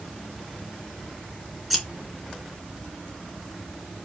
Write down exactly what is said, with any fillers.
(no speech)